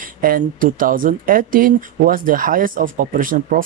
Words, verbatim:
and two thousand eighteen was the highest of operational profit